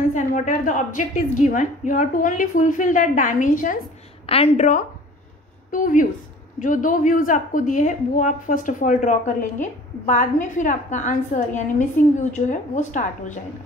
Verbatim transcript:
and whatever the object is given, you have to only fulfill that dimensions and draw two views. जो दो views आपको दिए हैं वो आप फर्स्ट ऑफ ऑल ड्रॉ कर लेंगे, बाद में फिर आपका आंसर यानी मिसिंग व्यू जो है वो स्टार्ट हो जाएगा.